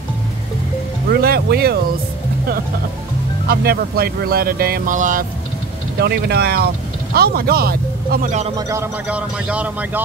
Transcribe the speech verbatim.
Roulette wheels. I've never played roulette a day in my life. Don't even know how. Oh my God. Oh my God, oh my God, oh my God, oh my God, oh my God.